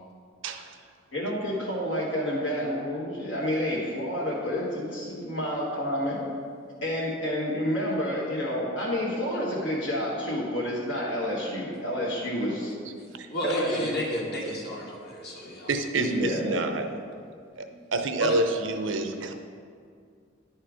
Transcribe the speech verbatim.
They don't get cold like that in Baton Rouge. I mean, it ain't Florida, but it's it's a mild climate. And and remember, you know, I mean, Florida's a good job too, but it's not L S U. L S U is well, they they get they get started over there, so yeah. It's it's, it's not. I think L S U is